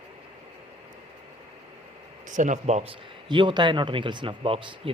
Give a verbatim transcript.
Son of box, ये होता है एनाटॉमिकल सन ऑफ बॉक्स।